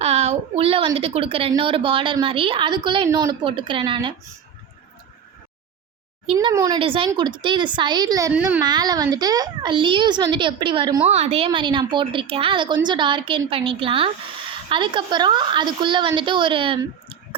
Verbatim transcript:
உள்ளே வந்துட்டு கொடுக்குறேன் இன்னொரு பார்டர் மாதிரி, அதுக்குள்ளே இன்னொன்று போட்டுக்கிறேன் நான். இந்த மூணு டிசைன் கொடுத்துட்டு இது சைடில் இருந்து மேலே வந்துட்டு லீவ்ஸ் வந்துட்டு எப்படி வருமோ அதே மாதிரி நான் போட்டிருக்கேன். அதை கொஞ்சம் டார்க்கேன் பண்ணிக்கலாம். அதுக்கப்புறம் அதுக்குள்ளே வந்துட்டு ஒரு